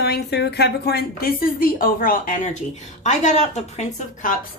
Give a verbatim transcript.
Going through Capricorn, this is the overall energy. I got out the Prince of Cups